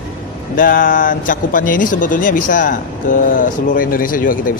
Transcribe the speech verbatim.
Dan cakupannya ini sebetulnya bisa ke seluruh Indonesia juga kita bisa